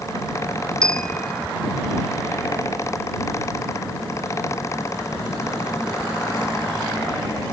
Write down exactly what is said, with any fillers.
(no speech)